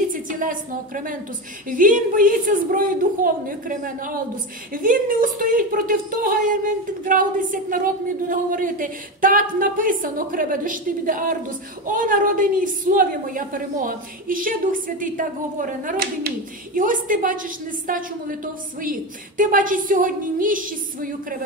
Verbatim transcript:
тілесного Крементус. Він боїться зброї духовної Кремен Алдус. Він не устоїть проти того, як граудись, як народ мій буде говорити. Так написано, кребедештибіде ардус. О, народи мій, в слові моя перемога. І ще Дух Святий так говорить, народи мій. І ось ти бачиш нестачу молитов своїх. Ти бачиш сьогодні ніщість свою кребедештибіде.